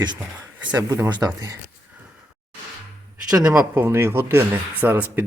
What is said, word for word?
Все, будемо ждати. Ще нема повної години, зараз підемо.